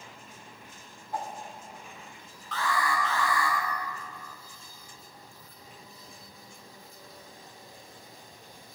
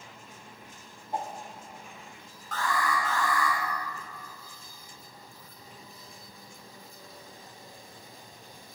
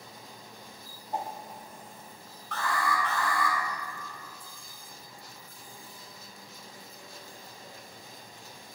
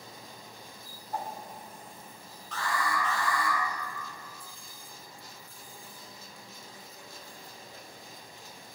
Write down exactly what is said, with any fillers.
(no speech)